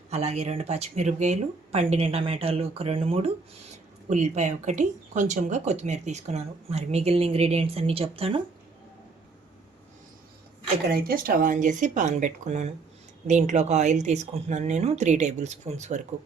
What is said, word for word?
అలాగే రెండు పచ్చిమిరపకాయలు, పండిన టమాటాలు ఒక రెండు మూడు, ఉల్లిపాయ ఒకటి, కొంచెంగా కొత్తిమీర తీసుకున్నాను. మరి మిగిలిన ఇంగ్రీడియంట్స్ అన్నీ చెప్తాను. ఇక్కడైతే స్టవ్ ఆన్ చేసి పాన్ పెట్టుకున్నాను. దీంట్లో ఒక ఆయిల్ తీసుకుంటున్నాను నేను త్రీ టేబుల్ స్పూన్స్ వరకు.